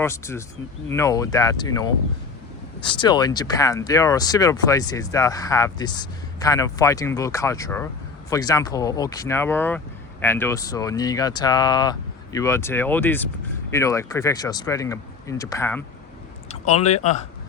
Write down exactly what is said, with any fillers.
First to know that, you know, still in Japan, there are several places that have this kind of fighting bull culture. For example, Okinawa and also Niigata, Iwate, all these, you know, like prefectures spreading in Japan. Only, uh,